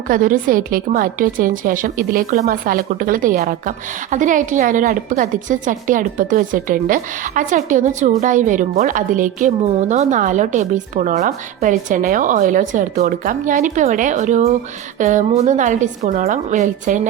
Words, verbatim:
നമുക്കതൊരു സൈഡിലേക്ക് മാറ്റി വെച്ചതിന് ശേഷം ഇതിലേക്കുള്ള മസാലക്കൂട്ടുകൾ തയ്യാറാക്കാം. അതിനായിട്ട് ഞാനൊരു അടുപ്പ് കത്തിച്ച് ചട്ടി അടുപ്പത്ത് വെച്ചിട്ടുണ്ട്. ആ ചട്ടി ഒന്ന് ചൂടായി വരുമ്പോൾ അതിലേക്ക് മൂന്നോ നാലോ ടേബിൾ സ്പൂണോളം വെളിച്ചെണ്ണയോ ഓയിലോ ചേർത്ത് കൊടുക്കാം. ഞാനിപ്പോൾ ഇവിടെ ഒരു മൂന്ന് നാല് ടീസ്പൂണോളം വെളിച്ചെണ്ണ